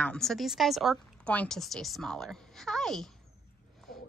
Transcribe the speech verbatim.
So these guys are going to stay smaller. Hi.